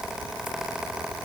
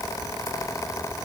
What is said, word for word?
(no speech)